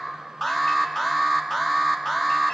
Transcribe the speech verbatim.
(no speech)